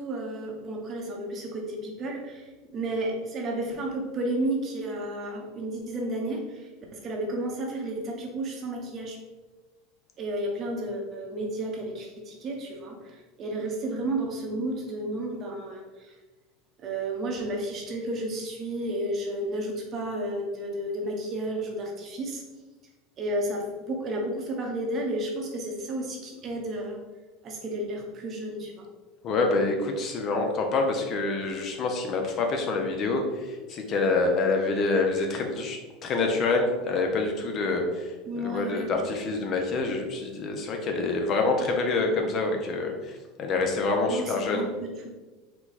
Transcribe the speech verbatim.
Heu, bon après là, c'est un peu plus ce côté people, mais ça elle avait fait un peu polémique il y a une dizaine d'années, parce qu'elle avait commencé à faire les tapis rouges sans maquillage et heu, il y a plein de médias qui avaient critiqué, tu vois? Et elle est restée vraiment dans ce mood de non, ben, heu heu, moi je m'affiche telle que je suis et je n'ajoute pas, heu, de de de maquillage ou d'artifice et heu, ça a beaucoup elle a beaucoup fait parler d'elle et je pense que c'est ça aussi qui aide, heu, à ce qu'elle ait l'air plus jeune, tu vois? Ouais, bah écoute, c'est marrant que t'en parles parce que justement, ce qui m'a frappé sur la vidéo, c'est qu'elle a- elle avait les- elle faisait très, très naturel. Elle avait pas du tout de, de- ouais, de- Ouais. d'artifice de maquillage. Et je me suis dit, c'est vrai qu'elle est vraiment très belle euh, comme ça, ouais, que elle est restée vraiment Ouais, super c'est jeune. vraiment que tout.